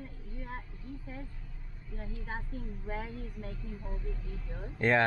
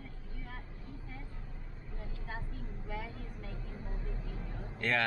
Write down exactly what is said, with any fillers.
He says, you know, he's asking where he's making all these videos. Yeah.